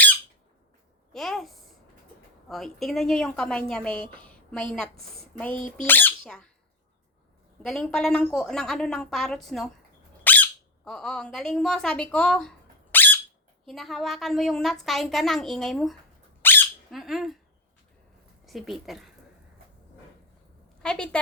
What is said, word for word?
Yes. O, tingnan nyo yung kamay niya, may may nuts, may peanuts siya. Galing pala ng ng ano ng parrots, no? Oo, ang galing mo, sabi ko. Hinahawakan mo yung nuts, kain ka na, ang ingay mo. Mm-mm. Si Peter. Hi, Peter.